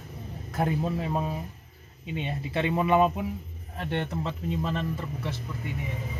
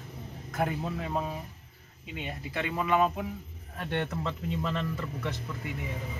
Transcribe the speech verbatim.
Karimun memang ini ya, di Karimun Lama pun ada tempat penyimpanan terbuka seperti ini ya.